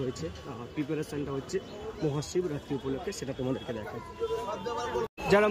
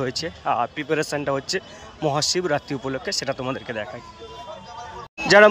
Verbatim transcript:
হয়েছে আর প্রিপারেশনটা হচ্ছে মহাশিবরাত্রি উপলক্ষে, সেটা তোমাদেরকে দেখাই। যারা